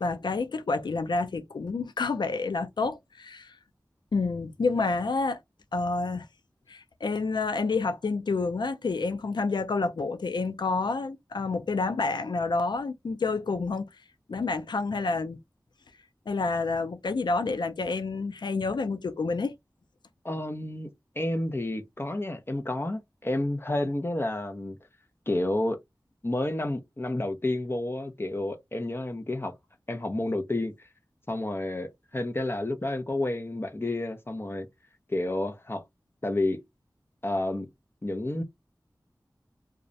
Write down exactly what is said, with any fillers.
và cái kết quả chị làm ra thì cũng có vẻ là tốt. Ừ, nhưng mà ờ, em ờ, em đi học trên trường á, thì em không tham gia câu lạc bộ, thì em có ờ, một cái đám bạn nào đó chơi cùng không, đám bạn thân hay là hay là, là một cái gì đó để làm cho em hay nhớ về ngôi trường của mình ấy. Ờm, em thì có nha, em có em hên cái là kiểu mới năm năm đầu tiên vô á, kiểu em nhớ em cái học em học môn đầu tiên, xong rồi hên cái là lúc đó em có quen bạn kia, xong rồi kiểu học, tại vì ờm, những